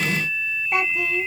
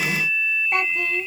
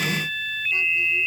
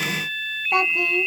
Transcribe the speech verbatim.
Daddy.